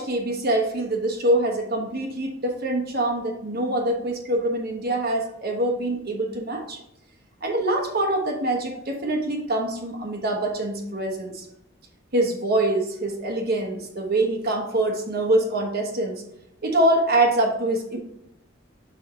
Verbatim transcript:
K B C, I feel that the show has a completely different charm that no other quiz program in India has ever been able to match. And a large part of that magic definitely comes from Amitabh Bachchan's presence. His voice, his elegance, the way he comforts nervous contestants, it all adds up to his